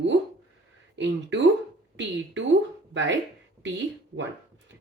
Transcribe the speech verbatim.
into T two by T one.